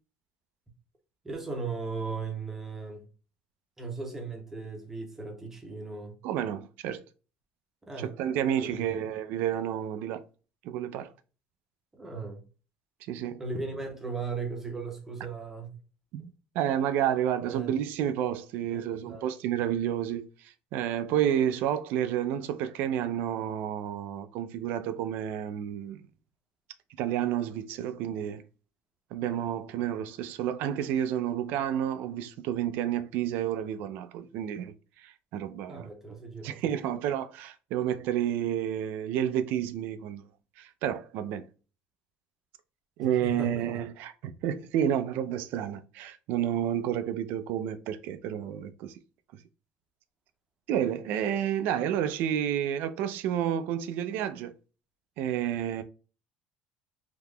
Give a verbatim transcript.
Io sono in, eh, non so se è in mente Svizzera, Ticino. Come no, certo. C'ho Eh, tanti amici quindi, che vivevano di là, da quelle parti. ah, Sì, sì. non li vieni mai a trovare così con la scusa Eh, magari, guarda, sono eh, bellissimi posti, so- sono posti esatto. meravigliosi. Eh, poi su Outlier non so perché mi hanno configurato come mh, italiano o svizzero, quindi abbiamo più o meno lo stesso, lo- anche se io sono lucano, ho vissuto venti anni a Pisa e ora vivo a Napoli, quindi è una Ah, roba... beh, te la sei girata Sì, un no, po'. però devo mettere gli elvetismi quando... Però va bene. Eh, sì, no, una roba strana. Non ho ancora capito come e perché, però è così, è così. Bene, eh, dai, allora ci... al prossimo consiglio di viaggio. Eh,